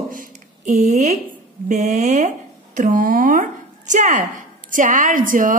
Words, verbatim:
એક બે ત્રણ ચાર ચાર જગ